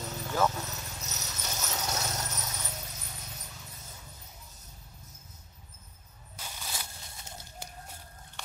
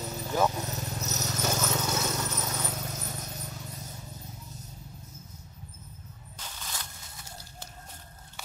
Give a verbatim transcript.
giót.